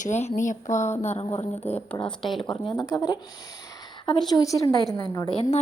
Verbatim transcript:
നീ എപ്പോൾ നിറം കുറഞ്ഞത്, എപ്പോഴാണ് സ്റ്റൈൽ കുറഞ്ഞതെന്നൊക്കെ അവർ അവർ ചോദിച്ചിട്ടുണ്ടായിരുന്നു എന്നോട്. എന്നാൽ